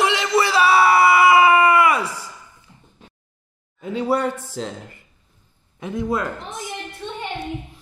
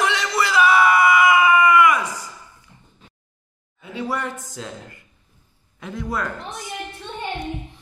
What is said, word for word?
¡No le puedas! Any words, sir? Any words? Oh, you're too heavy.